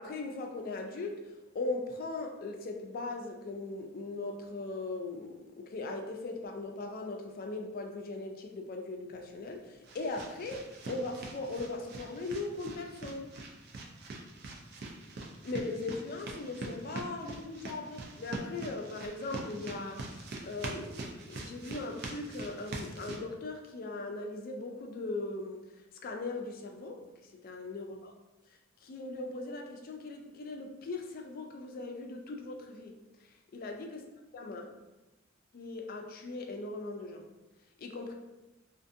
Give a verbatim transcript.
Après, une fois qu'on est adulte, on prend cette base que notre, qui a été faite par nos parents, notre famille, du point de vue génétique, du point de vue éducationnel, et après, on va, on va se former nous comme personne. Mais les influences ne sont pas utilisables. Mais après, euh, par exemple, il y a, euh, j'ai vu un truc, un, un docteur qui a analysé beaucoup de scanners du cerveau, c'était un neurologue, qui lui a posé la question, quel est, quel est le pire cerveau que vous avez vu de toute votre vie? Il a dit que c'est un gamin qui a tué énormément de gens, y compris